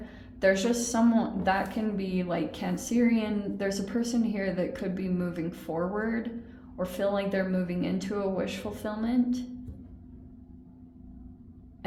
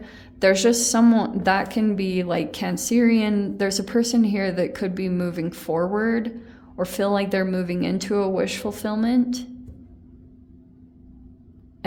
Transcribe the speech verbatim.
There's just someone that can be like Cancerian. There's a person here that could be moving forward or feel like they're moving into a wish fulfillment.